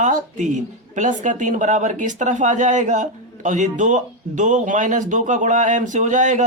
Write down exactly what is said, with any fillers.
तीन, प्लस का तीन बराबर किस तरफ आ जाएगा, और ये दो दो माइनस दो का गुणा एम से हो जाएगा।